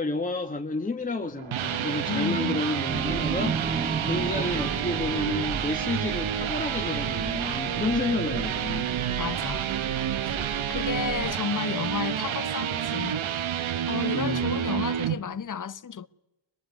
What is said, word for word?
영화가 갖는 힘이라고 생각해요. 그리고 잘 만들어낸 영화가 굉장히 어떻게 보면 메시지를 따라가거든요. 그런 생각을 해요. 맞아. 그게 정말 영화의 타박상이지. 어, 이런 좋은 영화들이 많이 나왔으면 좋겠다.